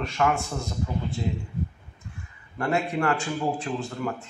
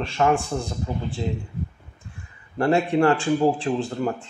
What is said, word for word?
šansa za probuđenje. Na neki način Bog će uzdrmati.